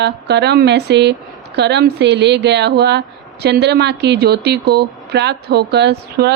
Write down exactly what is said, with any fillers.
करम में से करम से ले गया हुआ चंद्रमा की ज्योति को प्राप्त होकर स्वर्ग